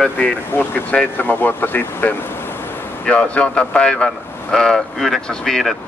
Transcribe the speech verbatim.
kuusikymmentäseitsemän vuotta sitten ja se on tämän päivän yhdeksäs viidettä